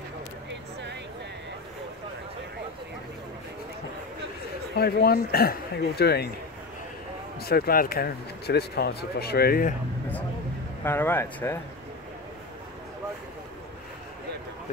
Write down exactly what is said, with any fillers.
Hi everyone, how are you all doing? I'm so glad I came to this part of Australia. Ballarat here.